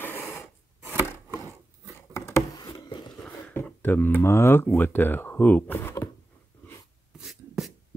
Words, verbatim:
The mug with the hoop.